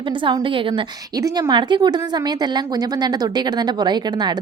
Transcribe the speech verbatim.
കുഞ്ഞപ്പൻ്റെ sound കേൾക്കുന്നത്. ഇത് ഞാൻ മടക്കി കൂട്ടുന്ന സമയത്തെല്ലാം കുഞ്ഞപ്പൻ തൻ്റെ തൊട്ടി കിടന്ന് എൻ്റെ പുറകെ കിടന്ന്